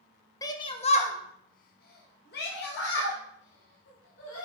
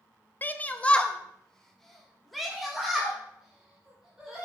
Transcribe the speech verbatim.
Leave me alone!